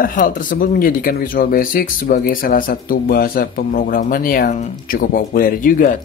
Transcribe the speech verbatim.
Hal tersebut menjadikan Visual Basic sebagai salah satu bahasa pemrograman yang cukup populer juga